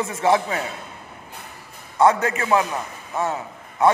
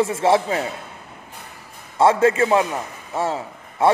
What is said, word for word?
उसके हाथ में है, हाथ देख के मारना। हाँ।